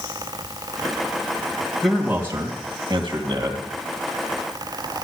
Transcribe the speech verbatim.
"Very well, sir," answered Ned.